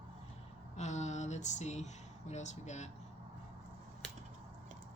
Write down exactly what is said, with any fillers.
Uh, let's see what else we got.